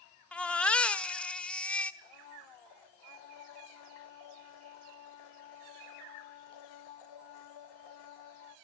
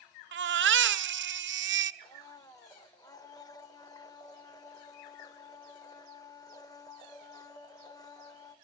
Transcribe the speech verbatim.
(no speech)